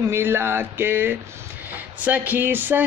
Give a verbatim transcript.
मिला के सखी सह